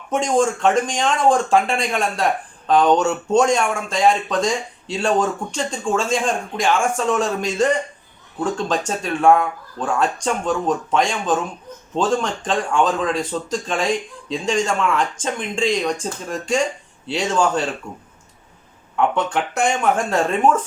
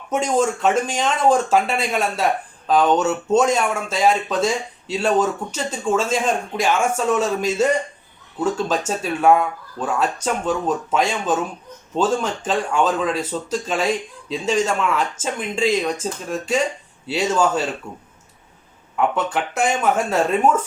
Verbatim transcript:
அப்படி ஒரு கடுமையான ஒரு தண்டனைகள் அந்த ஒரு போலி ஆவணம் தயாரிப்பது இல்லை ஒரு குற்றத்திற்கு உடந்தையாக இருக்கக்கூடிய அரசு அலுவலர் மீது கொடுக்கும் பட்சத்தில் தான் ஒரு அச்சம் வரும், ஒரு பயம் வரும். பொதுமக்கள் அவர்களுடைய சொத்துக்களை எந்த விதமான அச்சமின்றி வச்சிருக்கிறதுக்கு ஏதுவாக இருக்கும். அப்போ கட்டாயமாக இந்த ரிமோட்